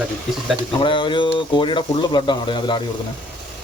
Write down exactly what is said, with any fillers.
നമ്മുടെ ഒരു കോഴിയുടെ ഫുള്ള് ബ്ലഡാണ് അവിടെ അതിൽ ആഡ് കൊടുക്കുന്നത്.